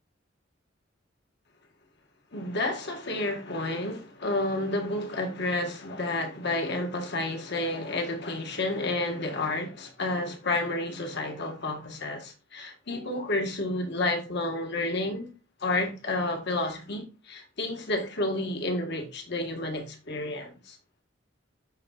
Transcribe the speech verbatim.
That's a fair point. Um, the book addressed that by emphasizing education and the arts as primary societal focuses. People pursued lifelong learning, art, uh, philosophy, things that truly enrich the human experience.